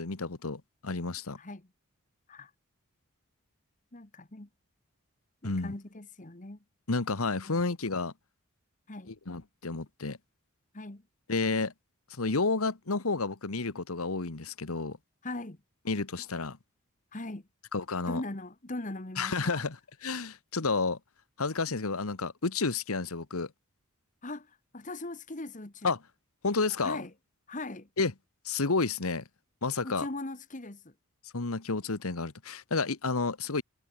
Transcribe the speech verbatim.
見たことありました。はい。あ、なんかね、ういい感ん。じですよね。なんかはい、雰囲気がはい。いいなって思って。はい。で、その洋画の方が僕見ることが多いんですけど、はい。見るとしたら、なんはい。か僕あの、どんなの、どんなの見ますか？ちょっと恥ずかしいんですけど、あ、なんか宇宙好きなんですよ、僕。あ、私も好きです、宇宙。あ、本当ですか？はい。はい。え、すごいですね。まさ宇宙か、もの好きです。そんな共通点があると。なんか、い、あの、すごい